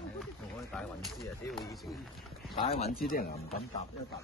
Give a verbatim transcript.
我可以帶雲枝啊！屌以前帶雲枝啲人又唔敢搭，一搭。